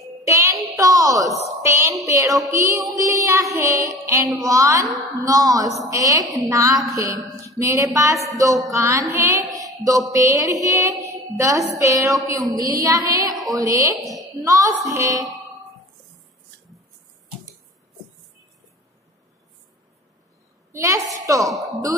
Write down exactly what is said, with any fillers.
Ten toes, ten पेड़ों की उंगलियां है एंड वन नोज, एक नाक है। मेरे पास दो कान है, दो पेड़ है, दस पेड़ों की उंगलियां है और एक नोज है। Let's talk. Do